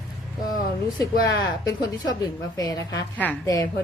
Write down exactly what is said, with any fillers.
ก็รู้สึกว่าเป็นคนที่ชอบดื่มกาแฟนะคะแต่พอ